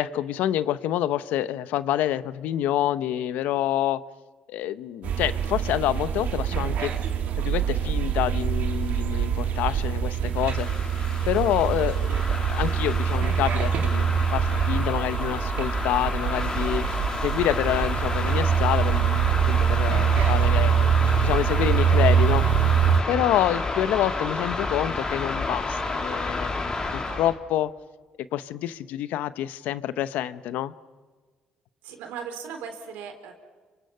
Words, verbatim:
Ecco, bisogna in qualche modo forse, ehm, far valere i propri opinioni, però, ehm, cioè forse allora molte volte facciamo anche, tra virgolette, "finta" di di non importarcene queste cose, però, ehm, anch'io diciamo mi capita di far finta magari di non ascoltare, magari di seguire per diciamo per la mia strada, per appunto per fare le diciamo seguire i miei credi, no, però il più delle volte mi rendo conto che non basta, ehm, purtroppo, e quel sentirsi giudicati è sempre presente, no? Sì, ma una persona può essere, uhm